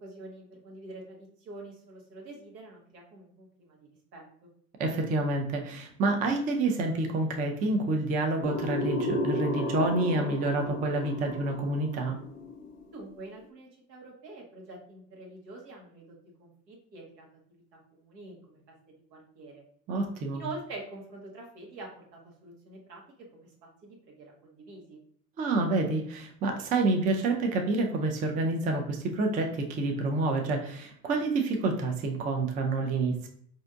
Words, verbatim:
occasioni per condividere tradizioni solo se lo desiderano, crea comunque un clima di rispetto. Effettivamente. Ma hai degli esempi concreti in cui il dialogo tra legio religioni ha migliorato poi la vita di una comunità? Dunque, in alcune città europee progetti interreligiosi hanno ridotto i conflitti e creato attività comuni come feste di quartiere. Ottimo. Inoltre, il confronto tra fedi ha portato a soluzioni pratiche come spazi di preghiera condivisi. Ah, vedi? Ma sai, mi piacerebbe capire come si organizzano questi progetti e chi li promuove, cioè quali difficoltà si incontrano all'inizio.